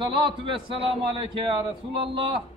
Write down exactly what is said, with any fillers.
Salatu ve selamu aleyke ya Resulallah.